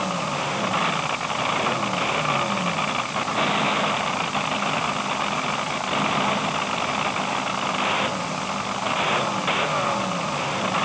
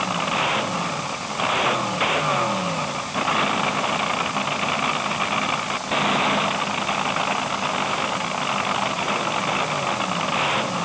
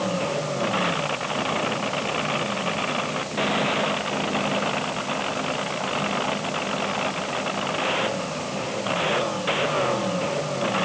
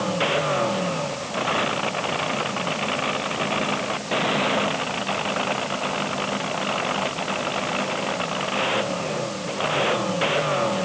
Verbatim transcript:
(no speech)